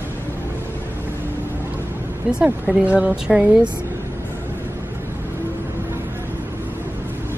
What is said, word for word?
These are pretty little trays.